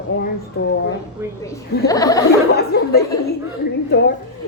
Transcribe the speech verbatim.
Orange door. Green. Green. From the E. Green door.